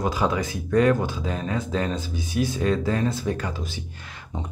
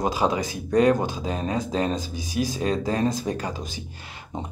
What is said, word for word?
votre adresse I P, votre D N S, D N S V six et D N S V quatre aussi. Donc